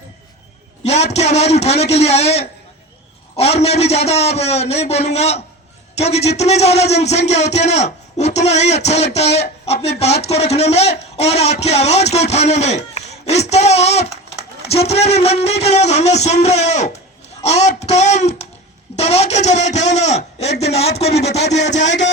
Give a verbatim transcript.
ये आपकी आवाज उठाने के लिए आए और मैं भी ज्यादा नहीं बोलूंगा क्योंकि जितनी ज्यादा जनसंख्या होती है ना उतना ही अच्छा लगता है अपनी बात को रखने में और आपकी आवाज को उठाने में। इस तरह आप जितने भी मंडी के लोग हमें सुन रहे हो, आप काम दबा के जब बैठे हो ना, एक दिन आपको भी बता दिया जाएगा।